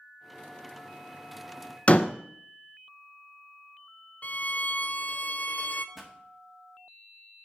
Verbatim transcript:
(no speech)